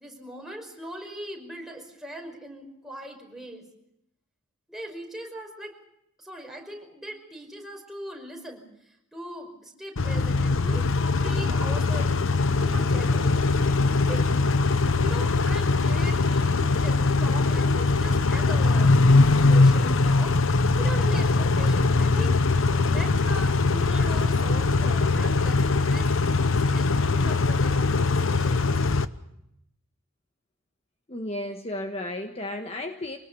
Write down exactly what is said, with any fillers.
These moments slowly build strength in quiet ways. They reaches us like sorry, I think they teaches us to listen, to stay present, and to treat ourselves more gently. Like, you know, I'm great with a talk like this, just as a conversation without without any expectation. I think let the inner world softer and let's let's still trust the conversation. Yes, you're right. And I feel